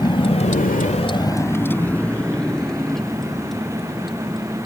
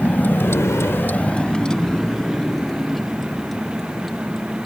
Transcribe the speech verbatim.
(no speech)